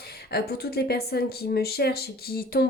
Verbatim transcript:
Euh, pour toutes les personnes qui me cherchent et qui tombent